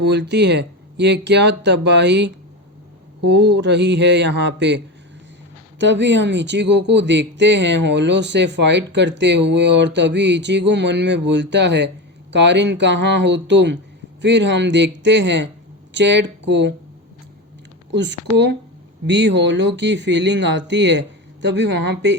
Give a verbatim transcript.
बोलती है, ये क्या तबाही हो रही है यहाँ पे। तभी हम इचिगो को देखते हैं होलो से फाइट करते हुए और तभी इचिगो मन में बोलता है, कारिन कहाँ हो तुम। फिर हम देखते हैं चैड को, उसको भी होलो की फीलिंग आती है। तभी वहाँ पे